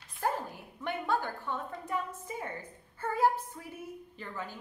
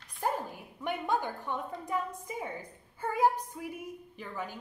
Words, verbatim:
Suddenly, my mother called from downstairs. "Hurry up, sweetie, you're running